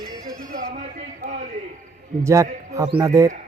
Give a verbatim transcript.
যাক, আপনাদের